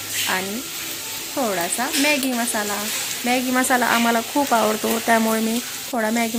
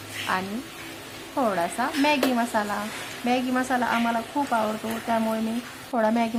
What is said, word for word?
आणि थोडासा मॅगी मसाला. मॅगी मसाला आम्हाला खूप आवडतो, त्यामुळे मी थोडा मॅगी